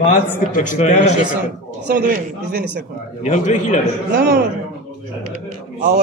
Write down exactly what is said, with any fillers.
Bacite, pa ću kažem. Samo da vidim, izvini sekund. Imam dve hiljade. No, no, no.